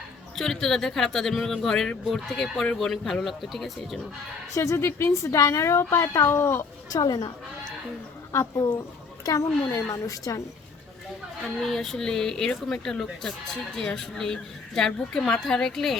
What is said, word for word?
চরিত্র যাদের খারাপ তাদের মনে করেন ঘরের বোর থেকে পরের বউ অনেক ভালো লাগতো, ঠিক আছে? এই জন্য সে যদি প্রিন্স ডায়নারেও পায় তাও চলে না। আপু কেমন মনের মানুষ চান? আমি আসলে এরকম একটা লোক চাচ্ছি যে আসলে যার বুকে মাথা রাখলে